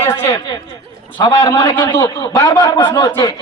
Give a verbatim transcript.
সবার মনে কিন্তু বারবার প্রশ্ন হচ্ছে